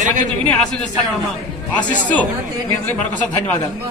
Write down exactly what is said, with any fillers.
ఆశీస్సు ఆశిస్తూ మీ అందరికీ మరొకసారి ధన్యవాదాలు.